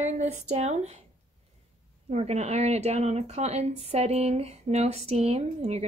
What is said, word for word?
Iron this down. We're going to iron it down on a cotton setting, no steam, and you're going